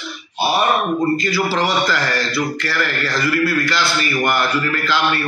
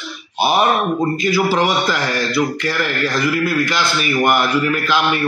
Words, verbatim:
और उनके जो प्रवक्ता है जो कह रहे हैं कि हजूरी में विकास नहीं हुआ, हजूरी में काम नहीं